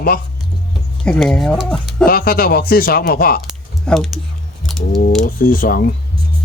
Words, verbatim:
บ่แค่แล้วเขาจะบอกสี่สองบ่พ่อครับโอ้สี่สอง